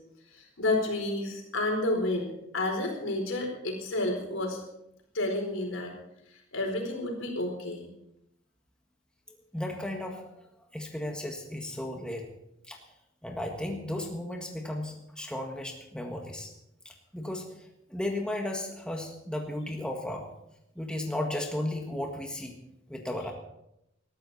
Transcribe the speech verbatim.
the trees, and the wind, as if nature itself was telling me that everything would be okay. That kind of experiences is so rare, and I think those moments becomes strongest memories because they remind us, us the beauty of uh, beauty is not just only what we see with our eyes.